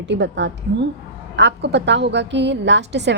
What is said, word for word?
बताती हूँ। आपको पता होगा कि लास्ट सेवन